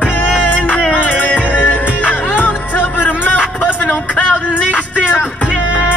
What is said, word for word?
On the top of the mountain, puffing on clouds, and niggas still